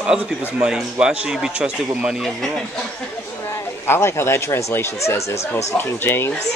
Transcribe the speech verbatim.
other people's money. Why should you be trusted with money of your own? I like how that translation says it as opposed to King James.